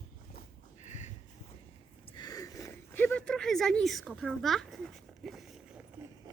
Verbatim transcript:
Chyba trochę za nisko, prawda?